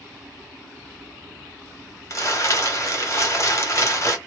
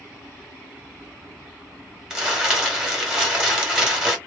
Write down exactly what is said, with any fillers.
(no speech)